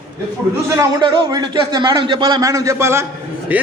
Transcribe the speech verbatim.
ఎప్పుడు చూసినా ఉండరు. వీళ్ళు చేస్తే మేడం చెప్పాలా మేడం చెప్పాలా